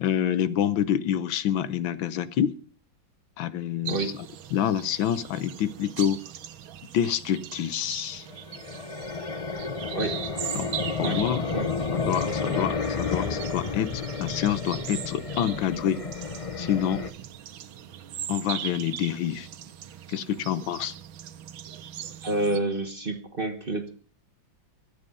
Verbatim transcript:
euh, les bombes de Hiroshima et Nagasaki avaient... Oui. Là, la science a été plutôt destructrice. Oui. Donc, pour moi, ça doit, ça doit, ça doit, ça doit être, la science doit être encadrée. Sinon, on va vers les dérives. Qu'est-ce que tu en penses? euh, Je suis complètement